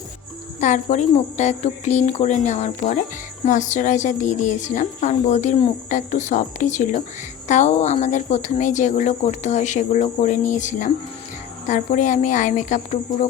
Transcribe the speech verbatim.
তারপরেই মুখটা একটু ক্লিন করে নেওয়ার পরে ময়শ্চারাইজার দিয়ে দিয়েছিলাম, কারণ বৌদির মুখটা একটু সফটই ছিল। তাও আমাদের প্রথমেই যেগুলো করতে হয় সেগুলো করে নিয়েছিলাম। তারপরে আমি আই মেকআপটা পুরো